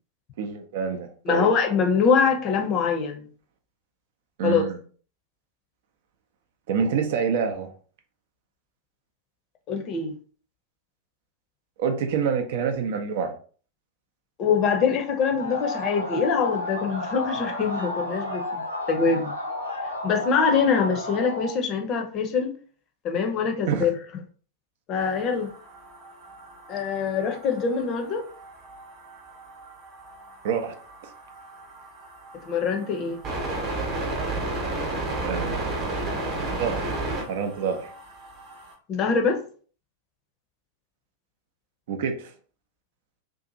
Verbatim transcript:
ما فيش الكلام ده، ما هو تمام. الممنوع كلام معين. خلاص. إمم. طب ما أنتِ لسه قايلاها أهو. قُلت إيه؟ قُلتِ كلمة من الكلمات الممنوعة. وبعدين إحنا كنا بنتناقش عادي، إيه العبط ده؟ كنا بنتناقش عادي ما كناش بتستجوابني. بس ما علينا، هامشّيها لك ماشي عشان أنت فاشل تمام، وأنا كسبانة. فيالّا. آآ رُحت الgym النهارده؟ رُحت. اتمرّنت إيه؟ ضهر، اتمرّنت ضهر. ضهر بس؟ وكتف.